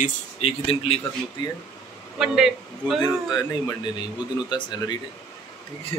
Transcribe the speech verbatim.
एक ही दिन के लिए खत्म होती है, मंडे वो दिन होता है, नहीं मंडे नहीं, वो दिन होता है सैलरी डे, ठीक है।